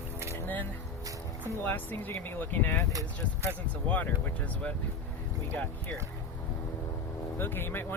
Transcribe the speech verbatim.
And then some of the last things you're going to be looking at is just the presence of water, which is what we got here. Okay, you might want